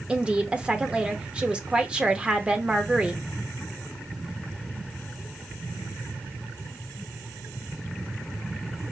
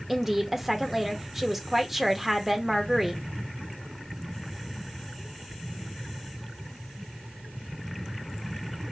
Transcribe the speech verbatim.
Indeed, a second later, she was quite sure it had been Marguerite.